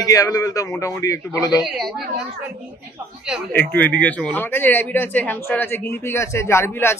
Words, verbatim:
কি अवेलेबल তো মোটামুটি একটু বলে দাও। একটু এদিকে এসো বলো। আমার কাছে র‍্যাবিট আছে, হ্যামস্টার আছে, গিনিপিগ আছে, জারবিল আছে।